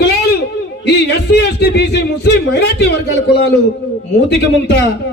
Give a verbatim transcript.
కులాలు ఈ SC ST BC ముస్లిం minority వర్గాల కులాలు మూతికి ముంత